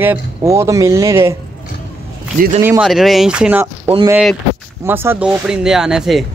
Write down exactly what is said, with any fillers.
वो तो मिल नहीं रहे, जितनी हमारी रेंज थी ना उनमें मसा दो परिंदे आने थे।